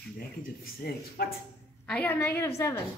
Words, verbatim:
Negative six. What? I got negative seven.